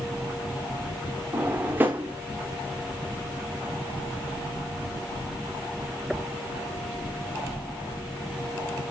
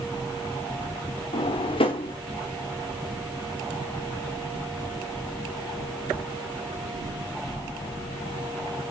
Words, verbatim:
(no speech)